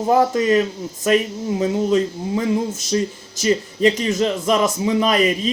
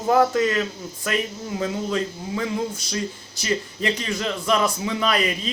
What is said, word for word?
Цей минулий, минувший, чи який вже зараз минає рік.